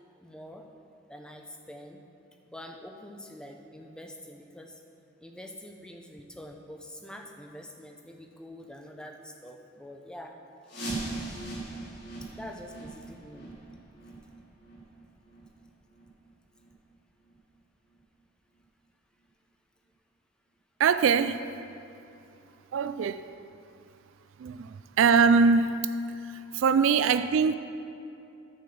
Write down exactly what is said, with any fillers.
more than I spend, but I'm open to like investing because investing brings return of smart investment, maybe gold and other stuff. But yeah, that's just basically me. Okay. Okay. Um, for me, I think